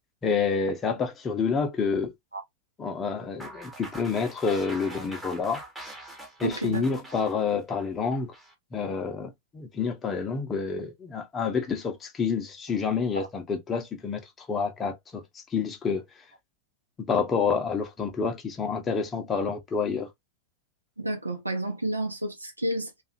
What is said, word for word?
Et c'est à partir de là que en heu, tu peux mettre, heu, le bénévolat et finir par, heu, par les langues, heu, finir par les langues, heu, a avec des soft skills. Si jamais il reste un peu de place, tu peux mettre trois à quatre soft skills que par rapport à à l'offre d'emploi qui sont intéressants par l'employeur. D'accord. Par exemple, là, en soft skills